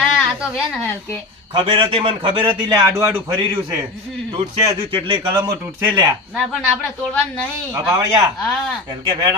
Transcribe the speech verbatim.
આ તો વેન હે કે ખબર હતી મને ખબર હતી લે આડું આડું ફરી રહ્યું છે તૂટશે હજુ કેટલી કલમો તૂટશે લે ના પણ આપણે તોડવાનું નહીં બાવળિયા હા કે